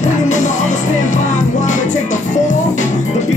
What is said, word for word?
Put them on the other standby while they take the fall. The